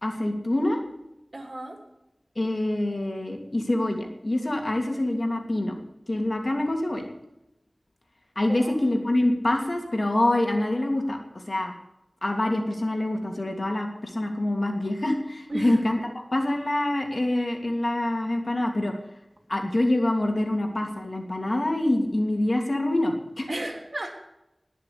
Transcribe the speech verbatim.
aceituna, Ajá. eh, y cebolla. Y eso, a eso se le llama pino, que es la carne con cebolla. Hay veces que le ponen pasas, pero hoy a nadie le gusta. O sea, a varias personas les gustan, sobre todo a las personas como más viejas. Les encantan las pasas en, la, eh, en las empanadas, pero ah, yo llego a morder una pasa en la empanada y, y mi día se arruinó.